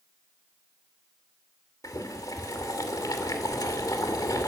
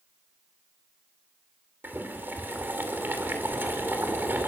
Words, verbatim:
(no speech)